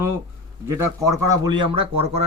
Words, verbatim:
যেটা করকরা বলি আমরা, করকরা